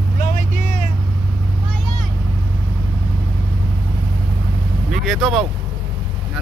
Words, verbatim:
मी घेतो भाऊ.